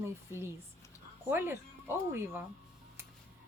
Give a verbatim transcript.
фліс. Колір олива.